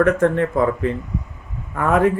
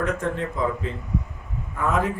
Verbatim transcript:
ഇവിടെ തന്നെ പാർപ്പീൻ. ആരെങ്കിലും